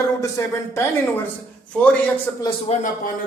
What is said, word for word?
root seven tan inverse four x plus one upon